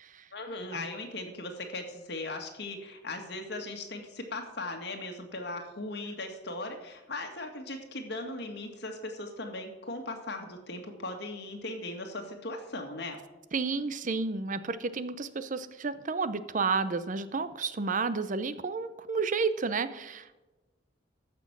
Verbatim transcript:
Ah, Uhum. eu entendo o que você quer dizer. Eu acho que, às vezes, a gente tem que se passar, né, mesmo pela ruim da história, mas eu acredito que dando limites, as pessoas também, com o passar do tempo, podem ir entendendo a sua situação, né? Sim, sim. É porque tem muitas pessoas que já estão habituadas, né, já estão acostumadas ali com com o jeito, né.